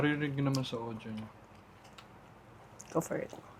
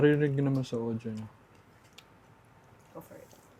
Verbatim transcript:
Marinig naman sa audio niya. Go for it.